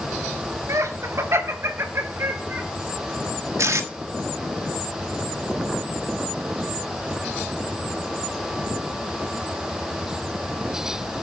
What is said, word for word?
(no speech)